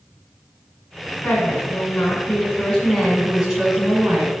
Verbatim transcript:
Frederick will not be the first man who is chosen a wife.